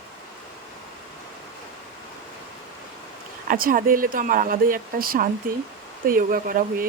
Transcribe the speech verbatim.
আর ছাদে এলে তো আমার আলাদাই একটা শান্তি, তো যোগা করা হয়ে